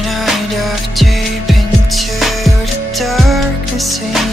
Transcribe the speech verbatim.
night of deep into the darkness.